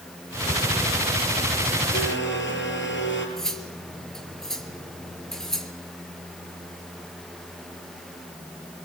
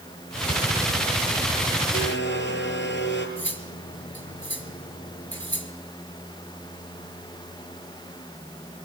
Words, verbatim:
(no speech)